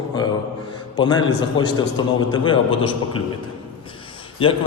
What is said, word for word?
панелі захочете встановити ви або дошпаклюєте. Як